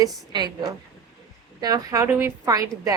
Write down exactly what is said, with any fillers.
this angle. Now how do we find that?